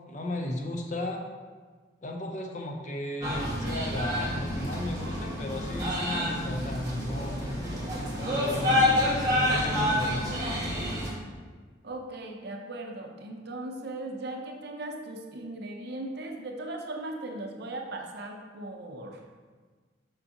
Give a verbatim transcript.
No me disgusta. Tampoco es como que sea la que más me guste, pero sí, sí me gusta. O sea, no, no le veo defectos. Ok, de acuerdo. Entonces, ya que tengas tus ingredientes, de todas formas te los voy a pasar por,